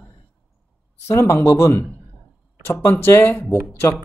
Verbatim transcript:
쓰는 방법은 첫 번째 목적